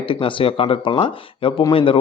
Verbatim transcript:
Contact பண்ணலாம். எப்பவுமே இந்த